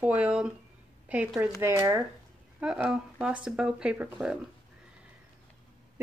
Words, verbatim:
foiled paper there. Uh-oh, lost a bow paper clip.